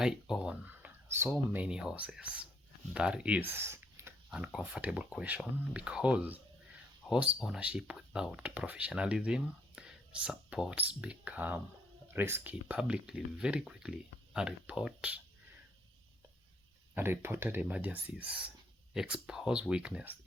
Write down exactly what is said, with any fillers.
I own so many horses. That is an uncomfortable question because horse ownership without professionalism supports become risky publicly very quickly and report and reported emergencies expose weakness